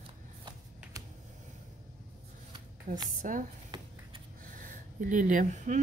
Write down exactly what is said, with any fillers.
Коса. Лилия.